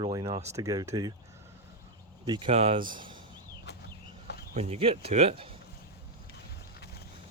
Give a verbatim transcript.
really nice to go to, because when you get to it,